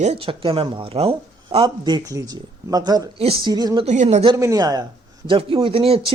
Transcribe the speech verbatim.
ये छक्के मैं मार रहा हूँ, आप देख लीजिए। मगर इस सीरीज में तो ये नजर भी नहीं आया, जबकि वो इतनी अच्छी